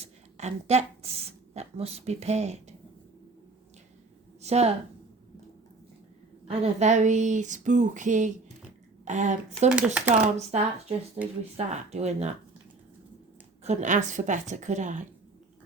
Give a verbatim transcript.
and debts that must be paid. So, and a very spooky um, thunderstorm starts just as we start doing that. Couldn't ask for better, could I?